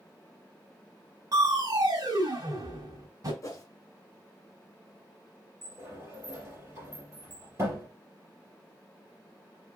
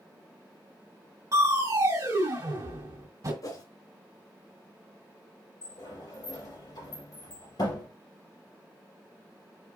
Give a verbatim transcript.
(no speech)